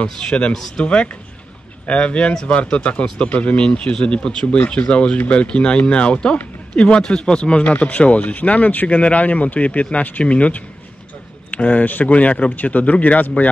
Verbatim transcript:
siedem stówek, więc warto taką stopę wymienić, jeżeli potrzebujecie założyć belki na inne auto i w łatwy sposób można to przełożyć. Namiot się generalnie montuje piętnaście minut, szczególnie jak robicie to drugi raz, bo ja